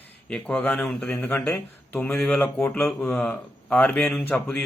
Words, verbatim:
ఎక్కువగానే ఉంటుంది. ఎందుకంటే తొమ్మిది వేల కోట్ల ఆర్బీఐ నుంచి అప్పు